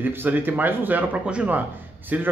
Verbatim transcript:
ele precisaria ter mais um zero para continuar. Se ele